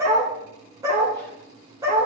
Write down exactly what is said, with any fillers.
(no speech)